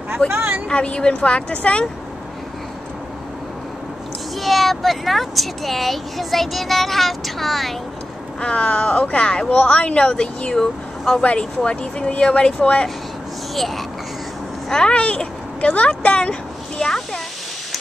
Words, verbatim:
Have Wait, fun. Have you been practicing? Yeah, but not today because I did not have time. Oh, uh, okay. Well, I know that you are ready for it. Do you think that you're ready for it? Yeah. All right. Good luck then. See you out there.